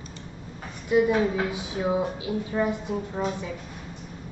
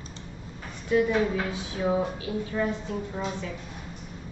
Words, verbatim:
Students will show interesting projects.